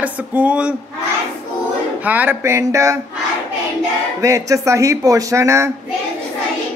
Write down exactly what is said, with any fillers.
हर school हर school हर पिंड हर पिंड विच सही पोषण